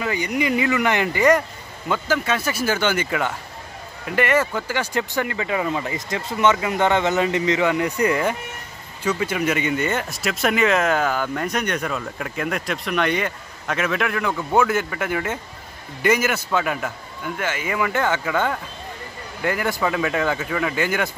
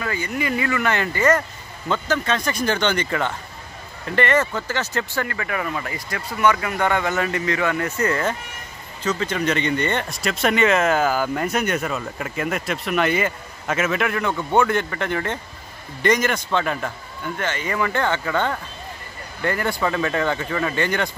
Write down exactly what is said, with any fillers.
ఎన్ని నీళ్ళు ఉన్నాయంటే మొత్తం కన్స్ట్రక్షన్ జరుగుతుంది ఇక్కడ. అంటే కొత్తగా స్టెప్స్ అన్నీ పెట్టాడు అనమాట. ఈ స్టెప్స్ మార్గం ద్వారా వెళ్ళండి మీరు అనేసి చూపించడం జరిగింది. స్టెప్స్ అన్నీ మెన్షన్ చేశారు వాళ్ళు. ఇక్కడ కింద స్టెప్స్ ఉన్నాయి. అక్కడ పెట్టారు చూడండి, ఒక బోర్డు పెట్టారు చూడండి, డేంజరస్ స్పాట్ అంట. అంతే ఏమంటే అక్కడ డేంజరస్ స్పాట్ అని పెట్టారు కదా, అక్కడ చూడండి డేంజరస్